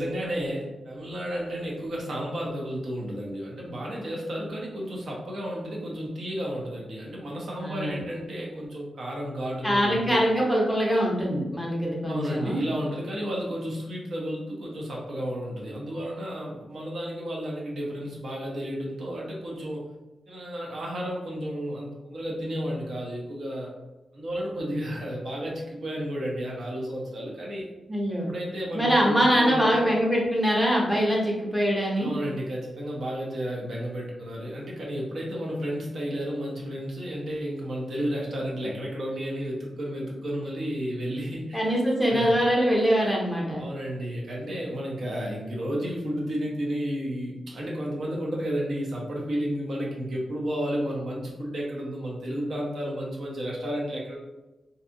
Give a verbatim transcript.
నిజంగానే తమిళనాడు అంటేనే ఎక్కువగా సాంబార్ తగులుతూ ఉంటదండి. అంటే బానే చేస్తారు. కానీ కొంచెం సప్పగా ఉంటది. కొంచెం తీయగా ఉంటదండి. అంటే మన సాంబార్ ఆ! ఏంటంటే కొంచెం కారం ఘాటుగా కారం ఉంటది. కారంగా, పుల్ల పుల్లగా ఉంటుంది. మనకిది కొంచెం అవునండి. ఇలా ఉంటది. కానీ వాళ్ళది కొంచెం స్వీట్ తగులుతూ కొంచెం సప్పగా ఉంటది. అందువలన మన దానికి వాళ్ళ దానికి డిఫరెన్స్ బాగా తెలియడంతో అంటే కొంచెం ఆహ్, ఆహారం కొంచెం అంత తొందరగా తినేవాడిని కాదు. ఎక్కువగా అందువలన కొద్దిగా బాగా చిక్కిపోయాను గూడండి ఆ నాలుగు సంవత్సరాలు. కానీ అయ్యో! ఎప్పుడైతే మరి మనకి అమ్మా, నాన్న బాగా బెంగ పెట్టుకున్నారా? అబ్బాయి ఇలా చిక్కిపోయాడని? అవునండి. ఖచ్చితంగా బాగా చ బెంగ పెట్టుకున్నారు. అంటే కానీ ఎప్పుడైతే మన ఫ్రెండ్స్ తగిలారో మంచి ఫ్రెండ్స్ అంటే ఇంక మన తెలుగు రెస్టారెంట్‌లు ఎక్కడెక్కడ ఉన్నాయని వెతుక్కొని, వెతుక్కొని మళ్ళీ వెళ్ళి కనీసం అక్కడ శనాద్వారాలు వెళ్ళేవారనమాట. అవునండి. అంటే మనింకా ఇంక రోజు ఈ ఫుడ్ తిని, తిని అంటే కొంతమందికుంటది గదండీ! ఈ సప్పడ ఫీలింగ్ మనకి ఇంకెప్పుడు బోవాలి? మన మంచి ఫుడ్ ఎక్కడుందో? మన తెలుగు ప్రాంతాలు మంచి, మంచి రెస్టారెంట్‌లు ఎక్కడ